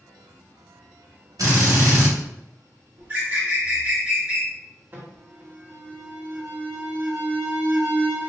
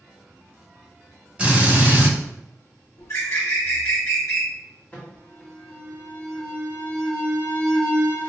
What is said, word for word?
(no speech)